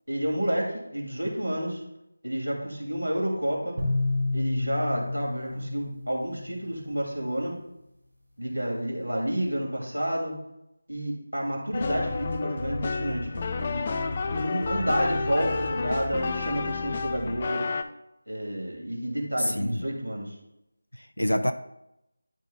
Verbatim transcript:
Ele é um moleque de dezoito anos, ele já conseguiu uma Eurocopa, ele já, tá, já conseguiu alguns títulos com o Barcelona, Liga, La Liga no passado, e a maturidade dele no jogo é impressionante. É, e, e detalhe, Sim. dezoito anos. Exatamente.